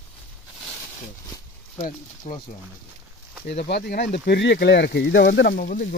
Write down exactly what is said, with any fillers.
Friend close வாங்க. இதை பார்த்தீங்கன்னா இந்த பெரிய கிளையாக இருக்குது. இதை வந்து நம்ம வந்து